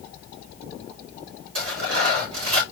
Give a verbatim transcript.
(no speech)